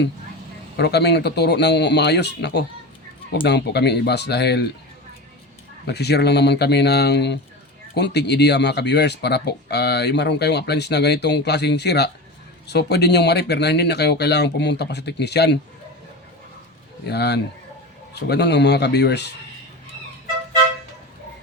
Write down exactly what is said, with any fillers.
Pero kaming nagtuturo ng maayos, nako, huwag naman po kami ibas dahil nagsishare lang naman kami ng kunting idea mga ka-viewers para po uh, yung maroon kayong appliance na ganitong klaseng sira, so pwede nyo ma-repair na hindi na kayo kailangan pumunta pa sa technician. Yan. So ganun lang mga ka-viewers.